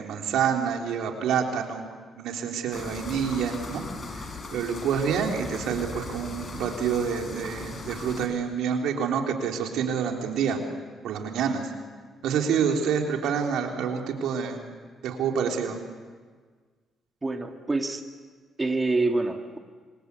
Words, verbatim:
manzana, lleva plátano, una esencia de vainilla, ¿no? Lo licúas bien y te sale pues con un batido de, de, de fruta bien, bien rico, ¿no? Que te sostiene durante el día, por las mañanas. No sé si ustedes preparan algún tipo de, de jugo parecido. Bueno, pues, eh, bueno,